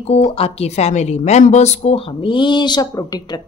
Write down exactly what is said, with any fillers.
को, आपकी family members को हमेशा प्रोटेक्ट रखें।